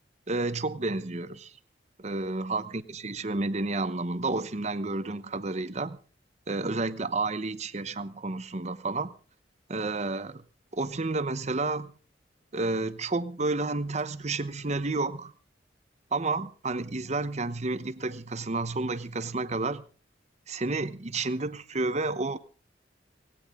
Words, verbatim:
Ee, çok benziyoruz. Ee, halkın yaşayışı ve medeni anlamında o filmden gördüğüm kadarıyla e, özellikle aile içi yaşam konusunda falan. Ee, O filmde mesela e, çok böyle hani ters köşe bir finali yok. Ama hani izlerken filmin ilk dakikasından son dakikasına kadar seni içinde tutuyor ve o